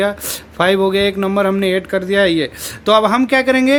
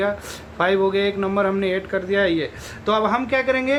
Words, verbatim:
Five हो गया, एक नंबर हमने ऐड कर दिया है ये। तो अब हम क्या करेंगे,